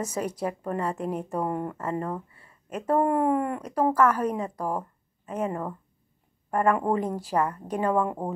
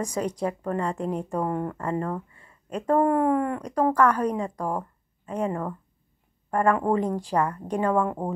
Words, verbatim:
So, i-check po natin itong, ano, itong, itong kahoy na to. Ayan o. Parang uling siya. Ginawang uling.